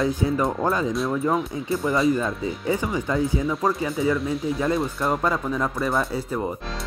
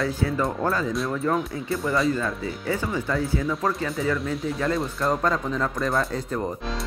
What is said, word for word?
Diciendo hola de nuevo John, ¿en qué puedo ayudarte? Eso me está diciendo porque anteriormente ya le he buscado para poner a prueba este bot.